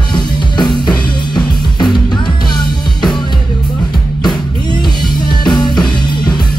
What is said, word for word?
(no speech)